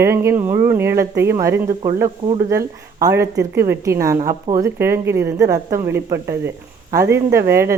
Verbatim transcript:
கிழங்கின் முழு நீளத்தையும் அறிந்து கொள்ள கூடுதல் ஆழத்திற்கு வெட்டினான். அப்போது கிழங்கிலிருந்து இரத்தம் வெளிப்பட்டது. அதிர்ந்த வேடன்